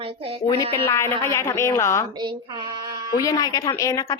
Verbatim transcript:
อุ้ยนี่เป็นลายนะคะยายทำเองเหรอทำเองค่ะอุ้ยยายนายแกทำเองนะคะ